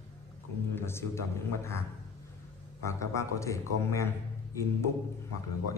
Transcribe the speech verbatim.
cũng như là sưu tầm những mặt hàng. Và các bác có thể comment, inbox hoặc là gọi